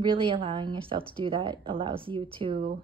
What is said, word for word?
really allowing yourself to do that allows you to